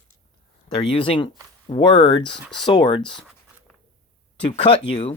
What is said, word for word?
They're using words, swords, to cut you